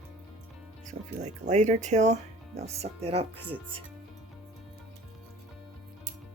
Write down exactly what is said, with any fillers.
So if you like lighter tail, they'll suck that up because it's